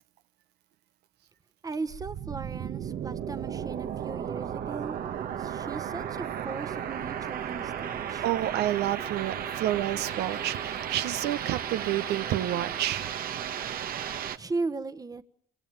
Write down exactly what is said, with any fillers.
I saw Florence plus the machine a few years ago. She's such a force of nature on stage. Oh, I love Flor- Florence Welch. She's so captivating to watch. She really is.